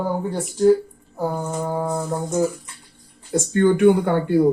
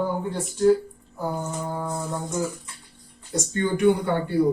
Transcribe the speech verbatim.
നമുക്ക് ജസ്റ്റ് നമുക്ക് S P O two ഒന്ന് കണക്ട് ചെയ്ത്